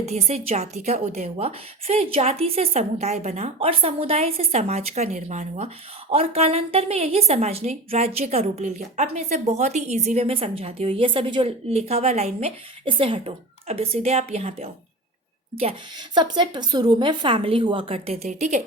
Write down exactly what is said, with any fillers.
मध्य से जाति का उदय हुआ, फिर जाति से समुदाय बना और समुदाय से समाज का निर्माण हुआ और कालांतर में यही समाज ने राज्य का रूप ले लिया। अब मैं इसे बहुत ही इजी वे में समझाती हूँ। ये सभी जो लिखा हुआ लाइन में इससे हटो, अब सीधे आप यहाँ पे आओ। क्या सबसे शुरू में फैमिली हुआ करते थे, ठीक है।